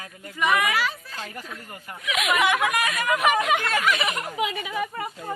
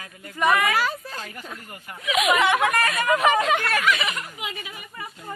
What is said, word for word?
blog বনাইছে চাৰিটা চল্লিছ বছৰ